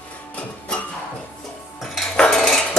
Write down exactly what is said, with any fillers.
(no speech)